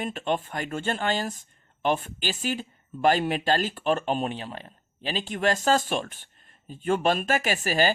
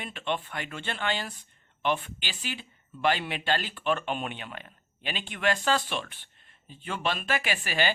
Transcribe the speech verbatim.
of hydrogen ions of acid by metallic और ammonium ion, यानी कि वैसा सॉल्ट्स जो बनता कैसे है